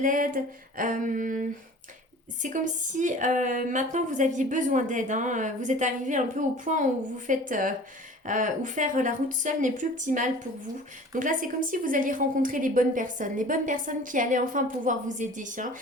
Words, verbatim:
l'aide. Euh, c'est comme si euh, maintenant vous aviez besoin d'aide. Hein. Vous êtes arrivé un peu au point où vous faites... Euh, Euh, ou faire la route seule n'est plus optimal pour vous. Donc là, c'est comme si vous alliez rencontrer les bonnes personnes, les bonnes personnes qui allaient enfin pouvoir vous aider. Hein.